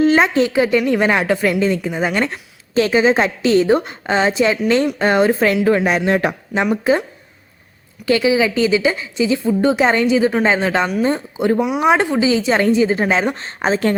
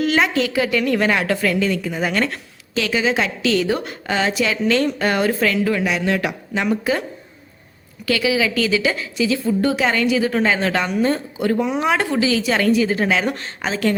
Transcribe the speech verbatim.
എല്ലാ കേക്ക് കട്ടിനും ഇവനാട്ടോ ഫ്രണ്ടിൽ നിൽക്കുന്നത്. അങ്ങനെ കേക്കൊക്കെ കട്ട് ചെയ്തു. ചേട്ടനെയും ഒരു ഫ്രണ്ടും ഉണ്ടായിരുന്നു കേട്ടോ. നമുക്ക് കേക്കൊക്കെ കട്ട് ചെയ്തിട്ട് ചേച്ചി ഫുഡും ഒക്കെ അറേഞ്ച് ചെയ്തിട്ടുണ്ടായിരുന്നു കേട്ടോ. അന്ന് ഒരുപാട് ഫുഡ് ചേച്ചി അറേഞ്ച് ചെയ്തിട്ടുണ്ടായിരുന്നു. അതൊക്കെ